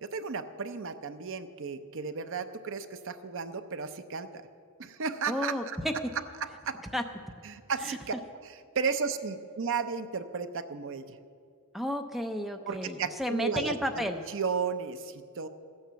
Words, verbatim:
Yo tengo una prima también que que de verdad tú crees que está jugando, pero así canta. Okey, canta. Así canta. Pero eso sí, nadie interpreta como ella. Okey, Porque okey. te Se actúa mete en el las papel. canciones y todo.